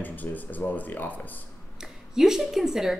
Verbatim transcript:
entrances, as well as the office. You should consider